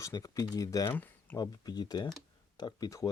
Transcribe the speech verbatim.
підійде, або підійти. Так, підходить.